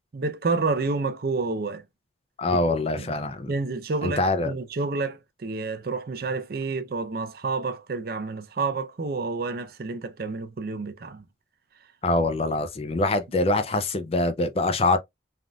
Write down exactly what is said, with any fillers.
بتكرر يومك هو هو. اه والله فعلا. تنزل انت شغلك، عارف. من شغلك ت- تروح مش عارف ايه، تقعد مع اصحابك، ترجع من اصحابك، هو هو نفس اللي انت بتعمله كل يوم بتاعنا. اه والله العظيم، الواحد الواحد حس ب- ب- باشعاعات